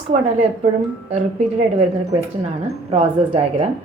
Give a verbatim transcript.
Task വണ്ണിൽ എപ്പോഴും repeated ആയിട്ട് വരുന്നൊരു ക്വസ്റ്റ്യൻ ആണ് പ്രോസസ് ഡയഗ്രാം.